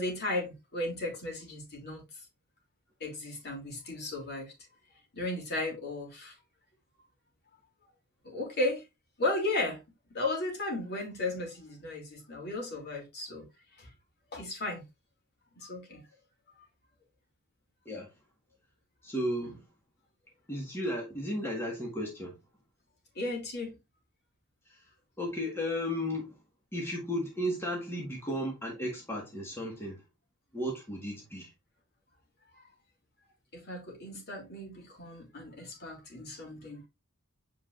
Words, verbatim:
a time when text messages did not exist and we still survived. During the time of, okay, well, yeah, that was a time when text messages did not exist. Now we all survived, so it's fine. It's okay. Yeah. So is you that is him that is asking question? Yeah, it's you. Okay. Um, if you could instantly become an expert in something, what would it be? If I could instantly become an expert in something,